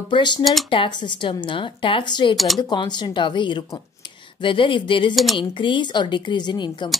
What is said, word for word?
Proportional tax சிஸ்டம்னா tax rate வந்து கான்ஸ்டன்டாவே இருக்கும். Whether if there is an increase or decrease in income,